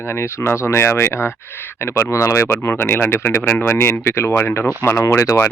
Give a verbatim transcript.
కానీ సున్నా సున్నా యాభై కానీ పదమూడు నలభై పదమూడు కానీ ఇలా డిఫరెంట్ డిఫరెంట్ అన్ని ఎన్పికలు వాడింటారు. మనం కూడా అయితే వాడి